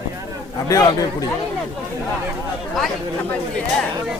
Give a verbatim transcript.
அப்படியே அப்படியே பிடி